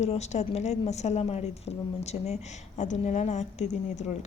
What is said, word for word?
Roast ಆದಮೇಲೆ ಇದು ಮಸಾಲ ಮಾಡಿದ್ವಲ್ವ ಮುಂಚೆನೇ ಅದನ್ನೆಲ್ಲ ಹಾಕ್ತಿದ್ದೀನಿ ಇದ್ರೊಳಗೆ.